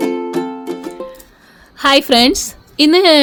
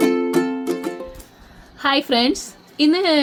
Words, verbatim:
hi friends, ഇന്ന്